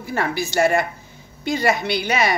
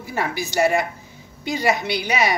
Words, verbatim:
Bugün bizlərə bir rəhm eyləm.